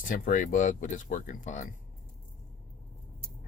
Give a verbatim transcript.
temporary bug, but it's working fine.